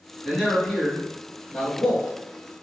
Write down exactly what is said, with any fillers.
Then there appeared not a pole,